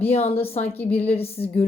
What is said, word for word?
Bir anda sanki birileri sizi görüyor